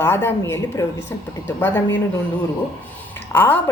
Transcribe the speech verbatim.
ಬಾದಾಮಿಯಲ್ಲಿ ಪ್ರಯೋಗಿಸಲ್ಪಟ್ಟಿತ್ತು. ಬಾದಾಮಿ ಅನ್ನೋದು ಒಂದು ಊರು. ಆ